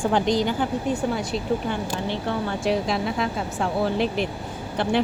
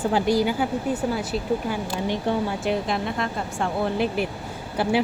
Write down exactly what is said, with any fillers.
สวัสดีนะคะพี่ๆสมาชิกทุกท่านวันนี้ก็มาเจอกันนะคะกับสาวโอนเลขเด็ดกับแนว